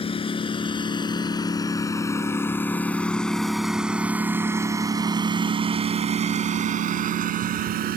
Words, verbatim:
(no speech)